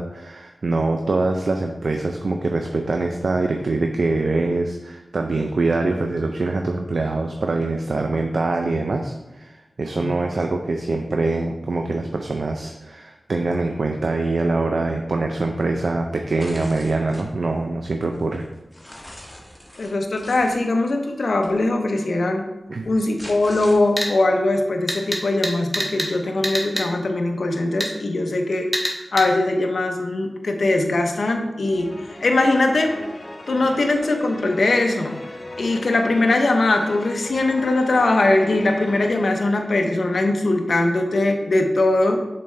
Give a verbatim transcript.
No todas las empresas como que respetan esta directriz de que debes también cuidar y ofrecer opciones a tus empleados para bienestar mental y demás. Eso no es algo que siempre como que las personas tengan en cuenta ahí a la hora de poner su empresa pequeña o mediana, ¿no? No, no siempre ocurre. Eso es total. Si digamos en tu trabajo les ofrecieran un psicólogo o algo después de este tipo de llamadas, porque yo tengo amigos que trabajan también en call centers y yo sé que a veces hay llamadas que te desgastan y imagínate, tú no tienes el control de eso y que la primera llamada, tú recién entrando a trabajar y la primera llamada sea una persona insultándote de todo.